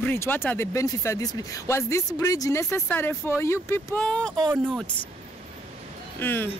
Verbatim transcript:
bridge? What are the benefits of this bridge? Was this bridge necessary for you people or not? Mm.